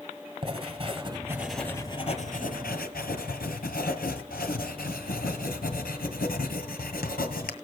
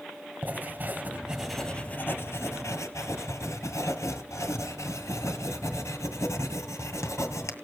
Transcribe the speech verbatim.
(no speech)